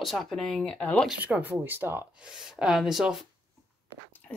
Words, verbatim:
what's happening. Uh, like, subscribe before we start uh, this off.